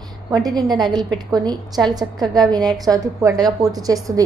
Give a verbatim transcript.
ఒంటి నిండా నగలు పెట్టుకొని చాలా చక్కగా వినాయక చవితి పండుగ పూర్తి చేస్తుంది.